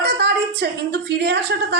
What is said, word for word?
দাঁড়িয়েছে, কিন্তু ফিরে আসাটা